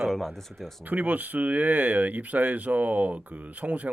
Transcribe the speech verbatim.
얼마 안 됐을 때였습니다. 투니버스에 입사해서 그 성우 생활